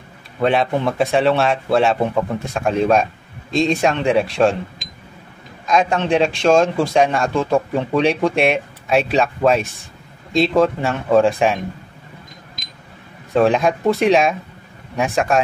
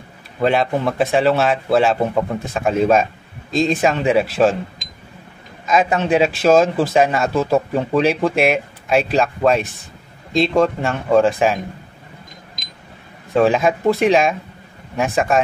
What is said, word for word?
Wala pong magkasalungat, wala pong papunta sa kaliwa. Iisang direksyon. At ang direksyon kung saan nakatutok yung kulay puti ay clockwise. Ikot ng orasan. So lahat po sila nasa kanan.